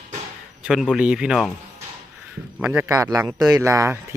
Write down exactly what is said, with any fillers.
ชลบุรีพี่น้องบรรยากาศหลังเต้ยลา